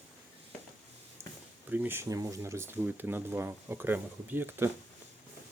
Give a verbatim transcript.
Приміщення можна розділити на два окремих об'єкти.